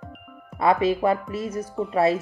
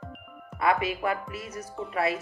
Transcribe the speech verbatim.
आप एक बार प्लीज़ इसको ट्राई